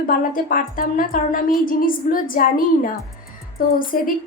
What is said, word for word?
বানাতে পারতাম না, কারণ আমি এই জিনিসগুলো জানিই না। তো সেদিক